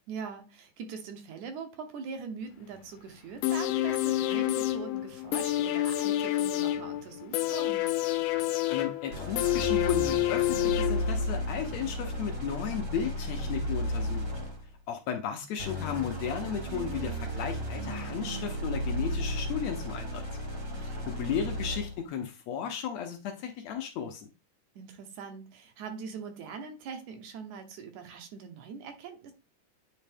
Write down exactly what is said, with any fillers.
Ja, gibt es denn Fälle, wo populäre Mythen dazu geführt haben, dass neuen Methoden geforscht oder alte Funde nochmal untersucht wurden? An einem etruskyschen Fund wird öffentliches Interesse alte Inschriften mit neuen Bildtechniken untersucht. Auch beim Baskischen kamen moderne Methoden wie der Vergleich alter Handschriften oder genetische Studien zum Einsatz. Populäre Geschichten können Forschung also tatsächlich anstoßen. Interessant. Haben diese modernen Techniken schon mal zu überraschenden neuen Erkenntnissen